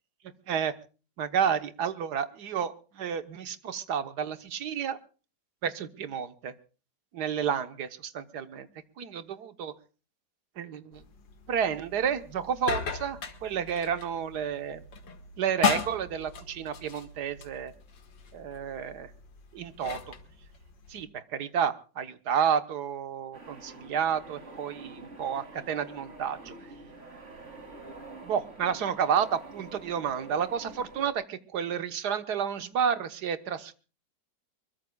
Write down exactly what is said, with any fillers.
Eh, magari. Allora, io eh, mi spostavo dalla Sicilia verso il Piemonte, nelle Langhe sostanzialmente, e quindi ho dovuto eh, prendere, giocoforza, quelle che erano le, le regole della cucina piemontese eh, in toto. Sì, per carità, aiutato, consigliato e poi un po' a catena di montaggio. Boh, me la sono cavata, punto di domanda. La cosa fortunata è che quel ristorante lounge bar si è trasformato.